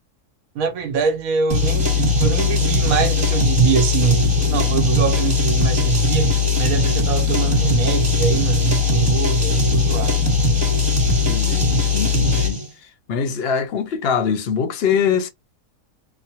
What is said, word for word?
Na verdade, eu nem, tipo, eu nem bebi mais do que eu devia, assim. Tipo, não, eu obviamente bebi mais do que eu devia, mas é porque eu tava tomando remédio, e aí, mano, misturou, e aí ficou zoado. Entendi, entendi. Mas é complicado isso. O bom que você